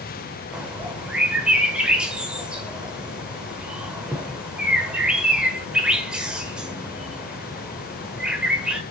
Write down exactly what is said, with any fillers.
(no speech)